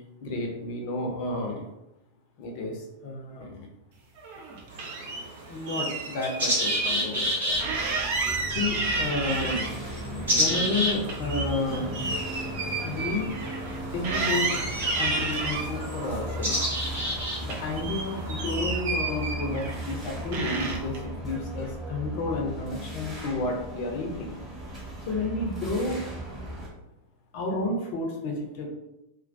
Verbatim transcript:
Great, we know um, it is um, not that much important. See, uh, whenever uh, we think of something meaningful for ourselves, the idea of going on to that these activities basically gives us control and connection to what we are eating. So when we grow our own fruits, vegetables,